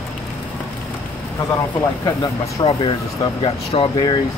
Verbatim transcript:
because I don't feel like cutting up my strawberries and stuff. We got strawberries,